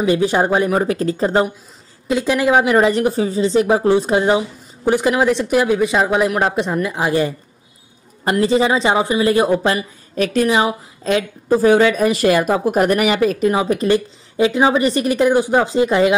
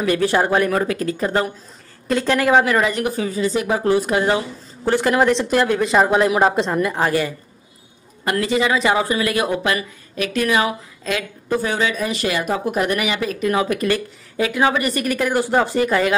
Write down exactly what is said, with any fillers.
Baby shark वाले emote पे click करता हूँ। क्लिक करने के बाद मैं रोडाइजिंग को फिर से एक बार क्लोज कर देता हूँ। क्लोज करने के बाद देख सकते हो यहाँ बेबी शार्क वाला इमोट आपके सामने आ गया है। अब नीचे साइड में चार ऑप्शन मिलेंगे, open, active now, add two favourite and share. तो आपको कर देना है यहाँ पे एक्टिव नाउ पे क्लिक। एक्टिव नाउ पे जैसे क्लिक करेंगे दोस्तों तो आपसे ये कहेगा